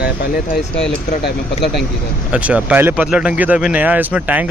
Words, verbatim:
पहले था इसका इलेक्ट्रा टाइप में पतला टंकी था। अच्छा, पहले पतला टंकी था, अभी नया इसमें टैंक